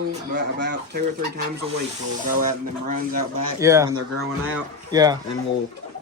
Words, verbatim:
About two or three times a week, we'll go out in them runs out back yeah. when they're growing out. Yeah. And we'll